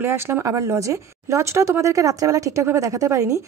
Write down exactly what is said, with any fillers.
চলে আসলাম আবার লজে। লজটাও তোমাদেরকে রাত্রেবেলা ঠিকঠাকভাবে দেখাতে পারিনি,